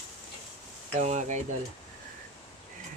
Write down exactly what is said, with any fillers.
Ito mga ka-idol.